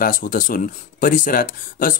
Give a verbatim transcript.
त्रास होत असून परिसरात